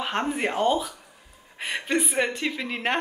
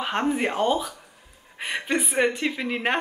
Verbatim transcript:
haben sie auch bis äh, tief in die Nacht.